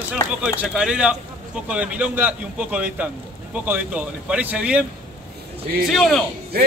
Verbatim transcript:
Hacer un poco de chacarera, un poco de milonga y un poco de tango. Un poco de todo. ¿Les parece bien? ¿Sí, ¿Sí o no? Sí.